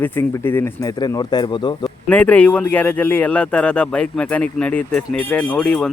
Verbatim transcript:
Servicing ಬಿಟ್ಟಿದ್ದೀನಿ ಸ್ನೇಹಿತರೆ, ನೋಡ್ತಾ ಇರ್ಬೋದು ಸ್ನೇಹಿತರೆ. ಈ ಒಂದು ಗ್ಯಾರೇಜ್ ಅಲ್ಲಿ ಎಲ್ಲಾ ತರಹದ ಬೈಕ್ ಮೆಕ್ಯಾನಿಕ್ ನಡೆಯುತ್ತೆ ಸ್ನೇಹಿತರೆ. ನೋಡಿ